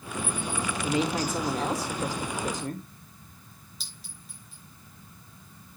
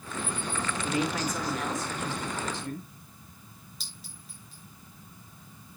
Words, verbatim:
Can you find someone else or just the person?